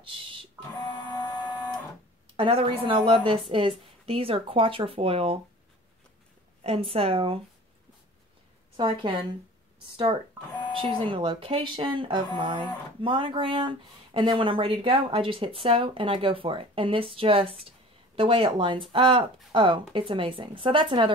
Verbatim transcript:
Another reason I love this is these are quatrefoil, and so so I can start choosing the location of my monogram, and then when I'm ready to go, I just hit sew and I go for it. And this just, the way it lines up, oh, it's amazing. So that's another